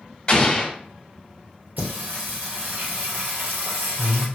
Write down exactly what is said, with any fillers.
(no speech)